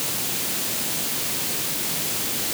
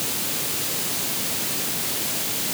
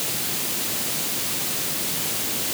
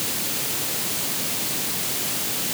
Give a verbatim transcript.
(no speech)